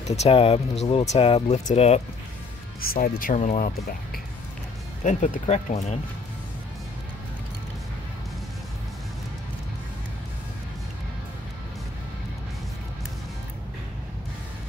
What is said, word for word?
The tab, there's a little tab, lift it up, slide the terminal out the back. Then put the correct one in.